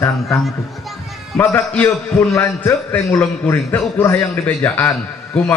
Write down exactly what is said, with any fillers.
cantang tuh matak ieu pun lanceuk teh nguleng kuring teh ukur hayang di bejaan kumaha